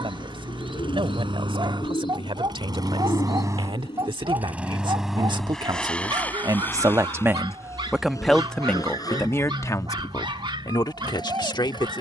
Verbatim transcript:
members. No one else could possibly have obtained a place, and the city magnates, municipal councillors, and select men were compelled to mingle with the mere townspeople in order to catch stray bits of